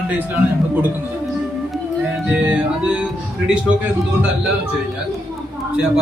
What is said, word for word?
ഡേയ്സിലാണ് നമ്മൾ കൊടുക്കുന്നത്. അത് റെഡി സ്റ്റോക്ക് എന്തുകൊണ്ടല്ല വെച്ച് കഴിഞ്ഞാൽ